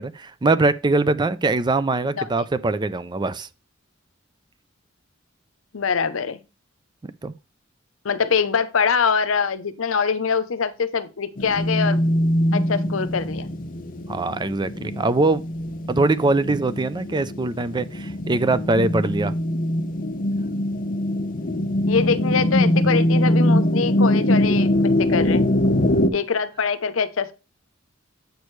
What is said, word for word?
मैं प्रैक्टिकल पे था कि एग्जाम आएगा किताब से पढ़ के जाऊंगा बस। बराबर है। नहीं तो। मतलब एक बार पढ़ा और अ, जितना नॉलेज मिला उस हिसाब से सब लिख के आ गए और अच्छा स्कोर कर लिया। हाँ एग्जैक्टली exactly। अब वो थोड़ी क्वालिटीज होती है ना कि स्कूल टाइम पे एक रात पहले पढ़ लिया। ये देखने जाए तो ऐसे क्वालिटीज अभी मोस्टली कॉलेज वाले बच्चे कर रहे हैं, एक रात पढ़ाई करके अच्छा